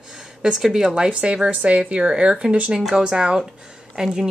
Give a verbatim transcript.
This could be a lifesaver. Say if your air conditioning goes out and you need